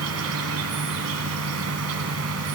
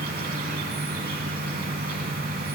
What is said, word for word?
(no speech)